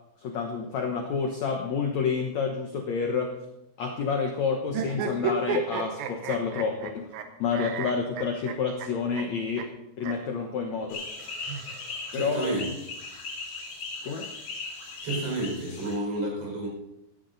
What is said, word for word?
soltanto fare una corsa molto lenta, giusto per attivare il corpo senza andare a sforzarlo troppo, ma riattivare tutta la circolazione e rimetterlo un po' in moto. Però... Certamente. Come? Certamente, sono d'accordo con